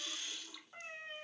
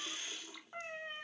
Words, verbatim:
(no speech)